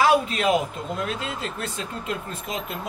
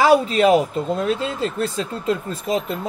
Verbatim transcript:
Audi A otto, come vedete, questo è tutto il cruscotto. Il